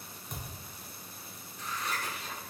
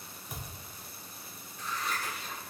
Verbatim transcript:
(no speech)